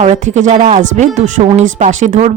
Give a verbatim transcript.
হাওড়া থেকে যারা আসবে দুশো উনিশ বাসে ধরবে।